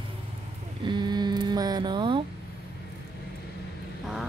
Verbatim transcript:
嗯，mana?